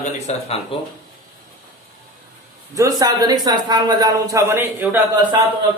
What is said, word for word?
सार्वजनिक संस्थानको जो सार्वजनिक संस्थानमा जानुहुन्छ भने एउटा सात